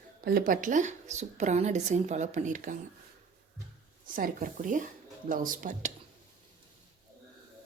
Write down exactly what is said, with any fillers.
பல்லுப்பாட்டில் சூப்பரான design follow பண்ணியிருக்காங்க. சாரிக்கு வரக்கூடிய ப்ளவுஸ் பார்ட்.